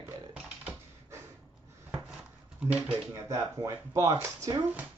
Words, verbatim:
I get it. Nitpicking at that point. Box two.